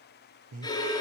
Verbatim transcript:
(no speech)